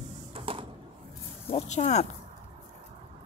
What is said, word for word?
รสชาติ